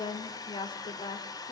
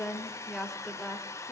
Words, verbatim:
Ja, zgoda.